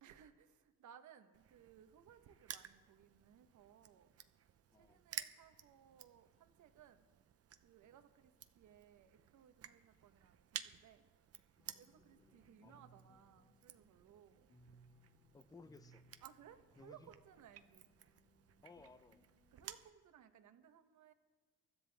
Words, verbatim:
나는 그 소설책을 많이 보기는 해서 최근에 사고 산 책은 그 에가사 크리스티의 에크로이드 살인 사건이라는 책인데 에가사 크리스티 되게 유명하잖아 추리소설로. 어 모르겠어. 아 그래? 셜록 홈즈는 알지? 어 알아. 그 셜록 홈즈랑 약간 양대 산맥